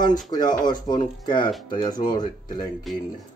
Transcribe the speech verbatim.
Hanskoja olisi voinut käyttää ja suosittelenkin.